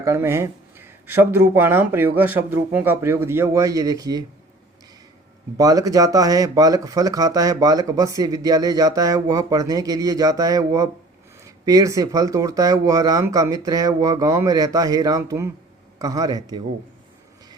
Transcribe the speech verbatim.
व्याकरण में है। शब्द रूपाणाम प्रयोग, शब्द रूपों का प्रयोग दिया हुआ है। ये देखिए, बालक जाता है, बालक फल खाता है, बालक बस से विद्यालय जाता है, वह पढ़ने के लिए जाता है, वह पेड़ से फल तोड़ता है, वह राम का मित्र है, वह गांव में रहता है, राम तुम कहाँ रहते हो।